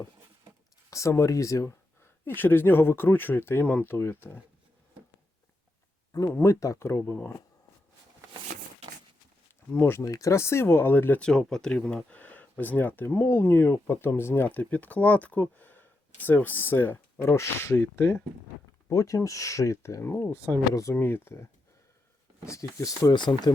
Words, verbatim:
саморізів. І через нього викручуєте і монтуєте. Ну, ми так робимо. Можна і красиво, але для цього потрібно зняти молнію, потім зняти підкладку. Це все розшити, потім зшити. Ну, самі розумієте, скільки стоїть сантиметрів.